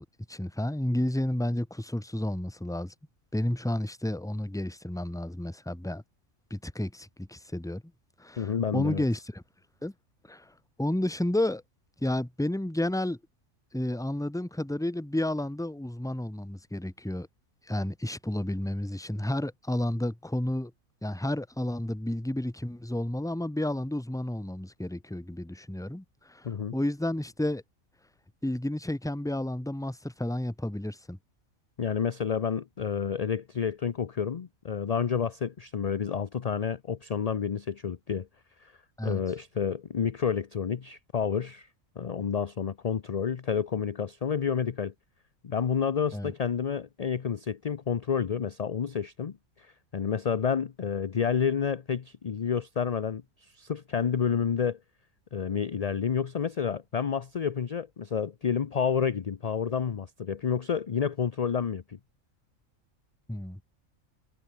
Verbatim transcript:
için falan İngilizcenin bence kusursuz olması lazım. Benim şu an işte onu geliştirmem lazım mesela ben bir tık eksiklik hissediyorum. Hı hı, ben de Onu evet. geliştirebilirim. Onun dışında ya benim genel e, anladığım kadarıyla bir alanda uzman olmamız gerekiyor. Yani iş bulabilmemiz için her alanda konu yani her alanda bilgi birikimimiz olmalı ama bir alanda uzman olmamız gerekiyor gibi düşünüyorum. Hı hı. O yüzden işte ilgini çeken bir alanda master falan yapabilirsin. Yani mesela ben e, elektrik elektronik okuyorum. E, daha önce bahsetmiştim, böyle biz altı tane opsiyondan birini seçiyorduk diye. E, Evet. işte mikroelektronik, power, e, ondan sonra kontrol, telekomünikasyon ve biyomedikal. Ben bunlardan arasında Evet. kendime en yakın hissettiğim kontroldü. Mesela onu seçtim. Yani mesela ben e, diğerlerine pek ilgi göstermeden sırf kendi bölümümde e, mi ilerleyeyim, yoksa mesela ben master yapınca mesela diyelim power'a gideyim. Power'dan mı master yapayım, yoksa yine kontrolden mi yapayım? Hmm.